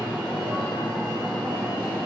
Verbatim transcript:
(no speech)